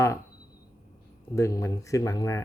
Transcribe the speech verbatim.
ก็ดึงมันขึ้นมาข้างหน้า